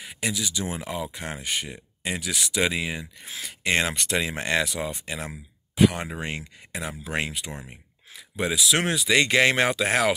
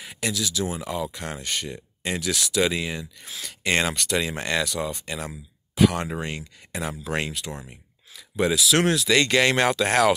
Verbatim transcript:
and just doing all kind of shit and just studying, and I'm studying my ass off, and I'm pondering and I'm brainstorming. But as soon as they came out the house,